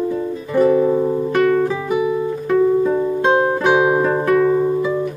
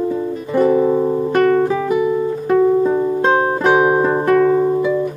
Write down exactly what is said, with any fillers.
(no speech)